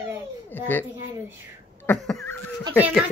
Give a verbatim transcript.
Okay,